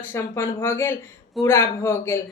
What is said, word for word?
संपन्न भ गेल, पूरा भ गेल।